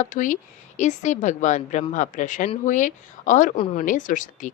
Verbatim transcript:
प्राप्त हुई। इससे भगवान ब्रह्मा प्रसन्न हुए और उन्होंने सरस्वती